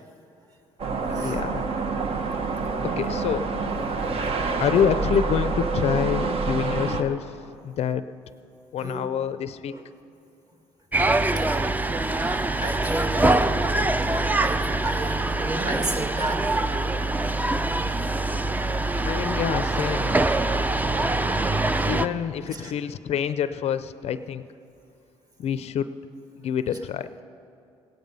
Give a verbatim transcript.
Yeah. Okay, so are you actually going to try giving yourself that one hour this week? Yeah, same. Even if it feels strange at first, I think we should give it a try.